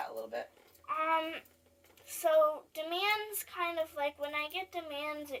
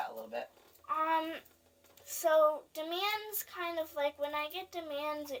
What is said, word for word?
a little bit. Um, so demands kind of like when I get demands, it